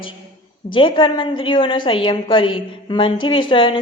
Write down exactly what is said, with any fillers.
છે. જે કર્મેન્દ્રિયોનો સંયમ કરી મનથી વિષયોને